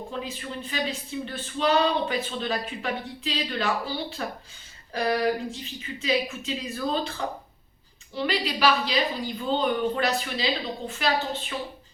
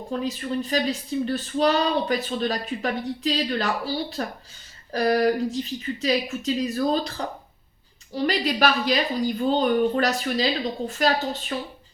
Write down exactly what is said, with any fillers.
Donc on est sur une faible estime de soi, on peut être sur de la culpabilité, de la honte, euh, une difficulté à écouter les autres. On met des barrières au niveau euh, relationnel, donc on fait attention